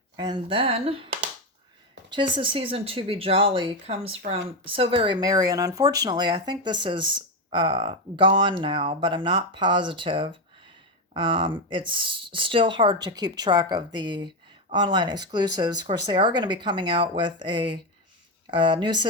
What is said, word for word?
And then, 'tis the season to be jolly comes from So Very Merry. And unfortunately, I think this is uh, gone now, but I'm not positive. Um, it's still hard to keep track of the online exclusives. Of course, they are going to be coming out with a, a new system.